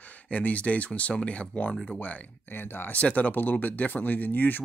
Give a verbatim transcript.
in these days when so many have wandered away. And uh, I set that up a little bit differently than usual.